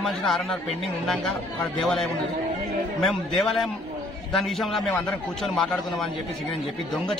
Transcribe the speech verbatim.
సంబంధించిన RNR pending ఉండగా అక్కడ దేవాలయం ఉన్నది. మేము దేవాలయం దాని విషయంలో మేము అందరం కూర్చొని మాట్లాడుకున్నామని చెప్పి సిగ్నల్ చెప్పి దొంగ